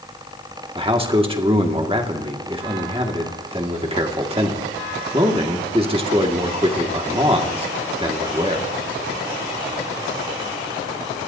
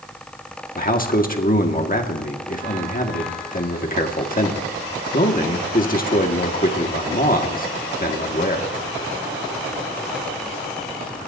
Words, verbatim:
A house goes to ruin more rapidly if uninhabited than with a careful tending. Clothing is destroyed more quickly by moths than by wear.